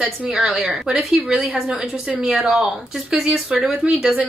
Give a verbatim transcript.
said to me earlier. What if he really has no interest in me at all? Just because he has flirted with me doesn't